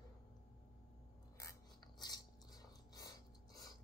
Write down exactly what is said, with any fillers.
(no speech)